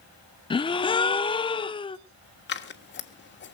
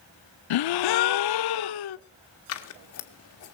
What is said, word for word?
(no speech)